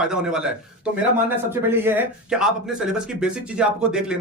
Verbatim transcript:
फायदा होने वाला है। तो मेरा मानना है सबसे पहले यह है कि आप अपने सिलेबस की बेसिक चीजें आपको देख लेना।